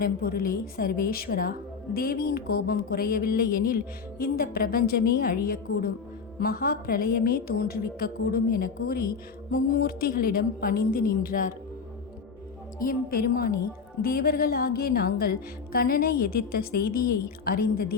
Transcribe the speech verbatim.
பொருளே சர்வேஸ்வரா, தேவியின் கோபம் குறையவில்லை எனில் இந்த பிரபஞ்சமே அழியக்கூடும், மகா பிரளயமே தோன்றுவிக்கக்கூடும் என கூறி மும்மூர்த்திகளிடம் பணிந்து நின்றார். எம் பெருமானே, தேவர்கள் ஆகிய நாங்கள் கணனை எதிர்த்த செய்தியை அறிந்த